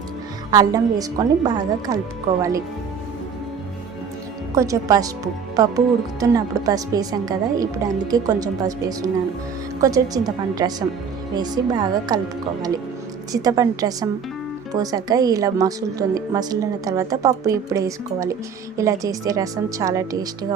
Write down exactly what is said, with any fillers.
అల్లం వేసుకొని బాగా కలుపుకోవాలి. కొంచెం పసుపు, పప్పు ఉడుకుతున్నప్పుడు పసుపు వేసాం కదా, ఇప్పుడు అందుకే కొంచెం పసుపు వేస్తున్నాను. కొంచెం చింతపండు రసం వేసి బాగా కలుపుకోవాలి. చింతపండు రసం పోసాక ఇలా మసులుతుంది. మసులిన తర్వాత పప్పు ఇప్పుడు వేసుకోవాలి. ఇలా చేస్తే రసం చాలా టేస్టీగా